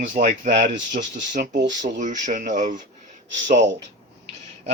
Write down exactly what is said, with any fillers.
Things like that is just a simple solution of salt.